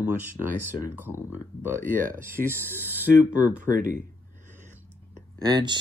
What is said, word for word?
much nicer and calmer. But yeah, she's super pretty. And she